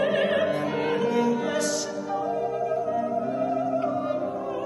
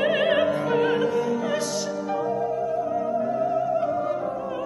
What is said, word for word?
(no speech)